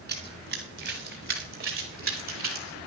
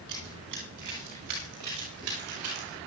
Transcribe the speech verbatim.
(no speech)